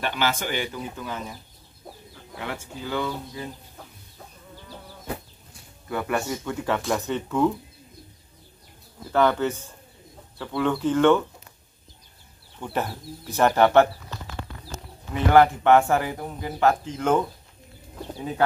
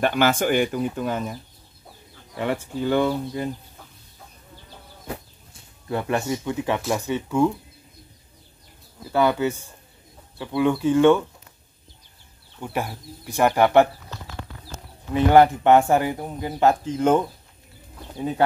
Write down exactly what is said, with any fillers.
Tidak masuk ya hitung-hitungannya. Pelet sekilo mungkin dua belas ribu, tiga belas ribu. Kita habis sepuluh kilo udah bisa dapat nila di pasar itu mungkin empat kilo. Ini